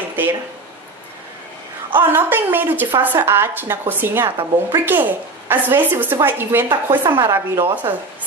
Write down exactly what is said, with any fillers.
inteira. Ó, oh, não tem medo de fazer arte na cozinha, tá bom? Porque às vezes você vai inventar coisa maravilhosa